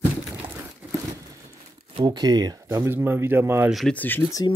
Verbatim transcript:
Okay, da müssen wir wieder mal Schlitzi Schlitzi